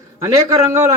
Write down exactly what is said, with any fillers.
అనేక రంగాలు